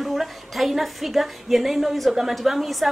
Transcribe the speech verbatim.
ndula tayina figa yenna ino izo gama nti bamuyisa